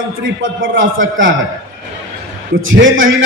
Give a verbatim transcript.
मंत्री पद पर रह सकता है। तो छह महीना